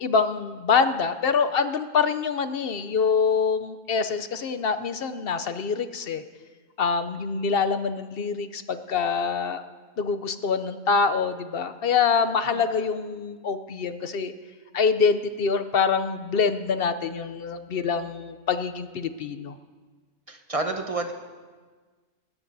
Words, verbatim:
ibang banda pero andun pa rin yung ano, eh, yung essence kasi na minsan nasa lyrics, eh. Um, yung nilalaman ng lyrics pagka nagugustuhan ng tao, 'di ba? Kaya mahalaga yung O P M kasi identity or parang blend na natin yun bilang pagiging Pilipino. Tsaka natutuwa